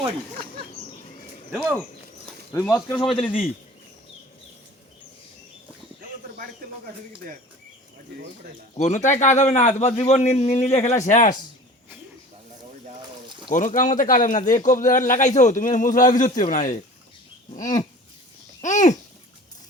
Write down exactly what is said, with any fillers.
দেবো তুই মদ করে সবাই তাহলে দি কোনোটাই কাজ হবে না, তোমার জীবন নিলে খেলা শেষ, কোনো কামতে কাজ হবে না। যে কোপ লাগাইছো তুমি মুসলা কিছু না।